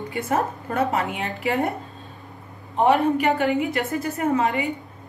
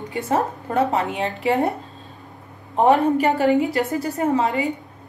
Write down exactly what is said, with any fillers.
दूध के साथ थोड़ा पानी ऐड किया है। और हम क्या करेंगे, जैसे जैसे हमारे